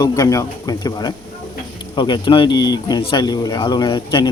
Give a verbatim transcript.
ကမြောက်ခွင့်ဖြစ်ပါတယ်ဟုတ်ကဲ့ကျွန်တော်ဒီခွင့် site လေးကိုလည်းအားလုံးလည်းကြိုက်